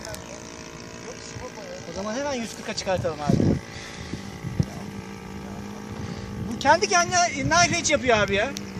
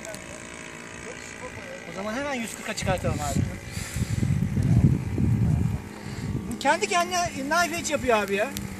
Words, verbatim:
O zaman hemen yüz kırka çıkartalım abi. Bu kendi kendine knife edge yapıyor abi ya.